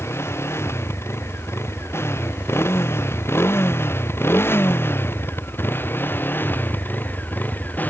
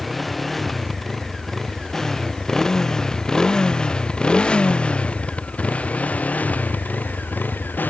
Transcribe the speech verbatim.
(no speech)